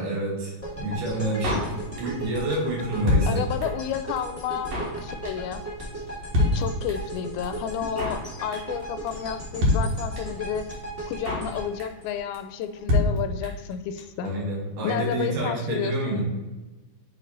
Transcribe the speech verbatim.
Evet. Mükemmel bir şey. Ya da uykunun arabada uyuyakalma şeyi çok keyifliydi. Hani o arkaya kafanı yaslayıp zaten seni biri kucağına alacak veya bir şekilde eve varacaksın hissi. Aynen. Aynı arabayı takip ediyor muydun?